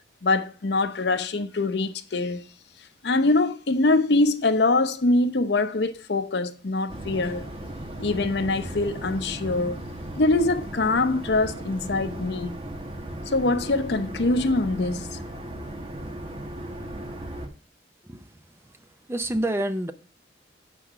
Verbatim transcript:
but not rushing to reach there. And you know, inner peace allows me to work with focus, not fear, even when I feel unsure. There is a calm trust inside me. So, what's your conclusion on this? Yes, in the end,